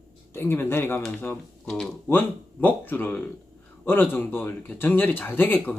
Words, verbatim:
당기면 내려가면서 그 원 목줄을 어느 정도 이렇게 정렬이 잘 되게끔